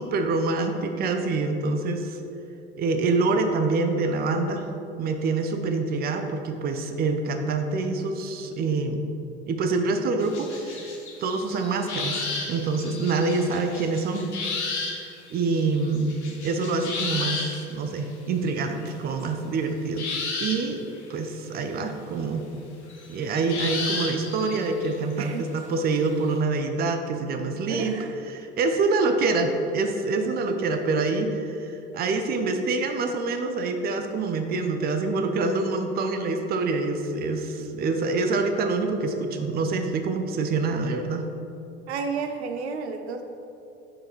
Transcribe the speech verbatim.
Superrománticas y entonces, eh, el lore también de la banda me tiene superintrigada porque, pues, el cantante y sus, eh, y pues el resto del grupo, todos usan máscaras, entonces nadie sabe quiénes son. Y eso lo hace como más, no sé, intrigante, como más divertido. Y pues ahí va, como, eh, hay, hay como la historia de que el cantante está poseído por una deidad que se llama Sleep. Es una loquera, es, es una loquera, pero ahí, ahí si investigan más o menos, ahí te vas como metiendo, te vas involucrando un montón en la historia y es, es, es, es ahorita lo único que escucho. No sé, estoy como obsesionada, de verdad. Ay, bien, genial.